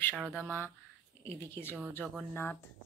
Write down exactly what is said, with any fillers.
সারদা মা, এদিকে জগন্নাথ।